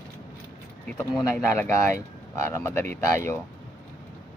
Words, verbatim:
Dito ko muna ilalagay para madali tayo